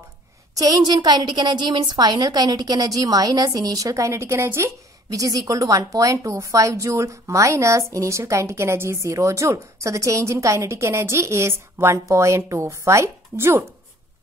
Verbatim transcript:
Change in kinetic energy means final kinetic energy minus initial kinetic energy, which is equal to one point two five joule minus initial kinetic energy zero joule. So the change in kinetic energy is one point two five joule.